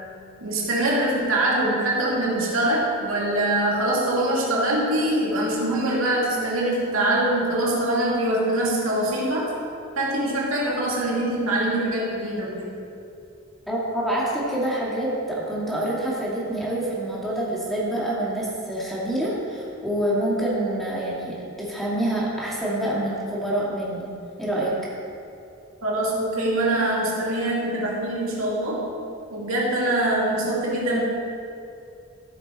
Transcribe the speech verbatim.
نستمر في التعلم حتى واحنا بنشتغل، ولا خلاص طالما اشتغلتي يبقى مش مهم بقى تستمري في التعلم، خلاص طالما انت ماسكه وظيفه فانت مش محتاجه خلاص انك انت تتعلمي حاجات جديده وكده. هبعت لك كده حاجات كنت قريتها فادتني قوي في الموضوع ده بالذات بقى من ناس خبيرة، وممكن يعني تفهميها احسن بقى من خبراء مني. ايه رأيك؟ خلاص اوكي، وانا مستنيه انك تبعتيلي ان شاء الله، وبجد انا انبسطت جدا